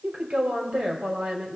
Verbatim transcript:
You could go on there while I am at